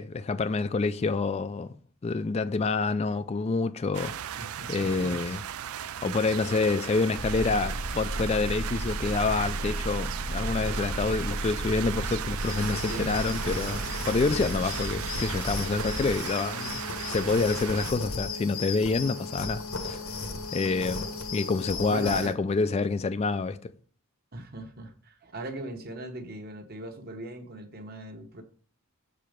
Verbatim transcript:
escaparme del colegio de antemano, como mucho. Eh, o por ahí, no sé, si había una escalera por fuera del edificio que daba al techo, alguna vez la estaba la estuve subiendo, por suerte los profes no se enteraron, pero por diversión nomás, porque qué sé yo, estábamos en el recreo y estaba, se podían hacer esas cosas, o sea, si no te veían no pasaba nada. Eh, y como se jugaba la, la competencia a ver quién se animaba, ¿viste? Ahora que mencionas de que bueno, te iba súper bien con el tema del